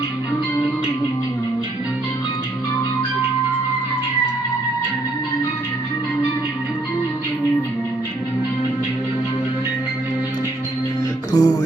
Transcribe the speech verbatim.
(no speech)